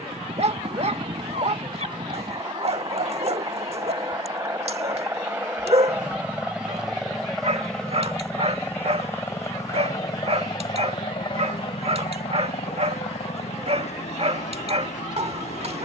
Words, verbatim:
(no speech)